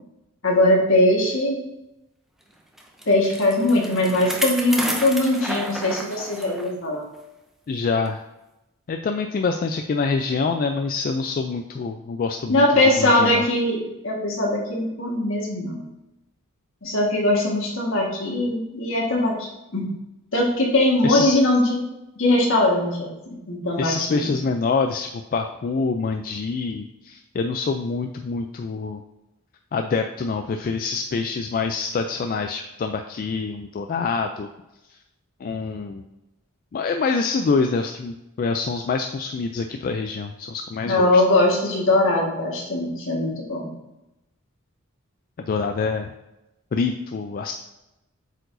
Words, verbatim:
Agora peixe, peixe faz muito, mas mais cominho do mandinho, não sei se você já ouviu falar. Já. Ele também tem bastante aqui na região, né? Mas eu não sou muito, não gosto Não, o muito de pessoal mandinho, não. daqui, é o pessoal daqui não come mesmo, não. O pessoal que gosta muito de tambaqui e é tambaqui. Tanto que tem um monte de Esses, nome de, de restaurante, assim, com esses tambaqui. peixes menores, tipo pacu, mandi, eu não sou muito, muito adepto, não. Eu prefiro esses peixes mais tradicionais, tipo tambaqui, um dourado, um. É mais esses dois, né? Os que é, são os mais consumidos aqui pra região, são os que eu mais Não, eu gosto. gosto de dourado bastante, é muito bom. É dourado é frito,